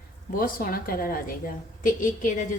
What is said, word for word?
ਬਹੁਤ ਸੋਹਣਾ ਕਲਰ ਆ ਜਾਏਗਾ। ਤੇ ਇੱਕ ਇਹਦਾ